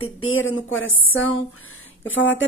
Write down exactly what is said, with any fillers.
batedeira no coração. Eu falo até